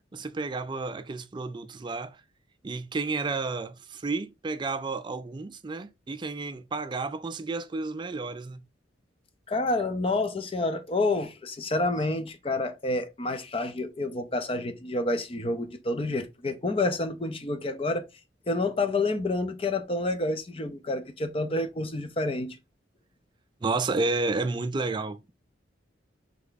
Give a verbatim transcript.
Você pegava aqueles produtos lá e quem era free pegava alguns, né? E quem pagava conseguia as coisas melhores, né? Cara, nossa senhora. Ou, sinceramente, cara, é, mais tarde eu, eu vou caçar jeito de jogar esse jogo de todo jeito. Porque conversando contigo aqui agora, eu não tava lembrando que era tão legal esse jogo, cara, que tinha tanto recurso diferente. Nossa, é, é muito legal.